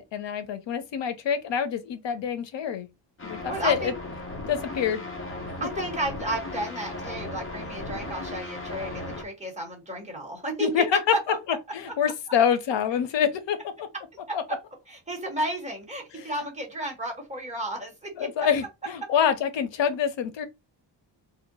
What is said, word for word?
And then I'd be like, "You wanna see my trick?" And I would just eat that dang cherry. That's I it. Think, it disappeared. I think I've, I've done that too. Like, bring me a drink, I'll show you a trick. And the trick is I'm going to drink it all. We're so talented. It's amazing. You know, I'm going to get drunk right before your eyes. It's like, watch, I can chug this in three.